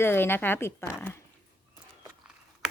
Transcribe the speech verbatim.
เลยนะคะปิดฝา